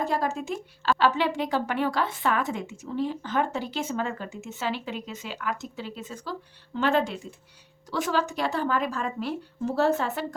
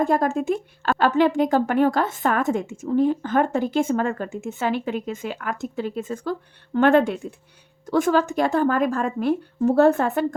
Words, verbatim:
क्या करती थी, अपने अपने कंपनियों का साथ देती थी, उन्हें हर तरीके से मदद करती थी, सैनिक तरीके से, आर्थिक तरीके से उसको मदद देती थी। तो उस वक्त क्या था, हमारे भारत में मुगल शासन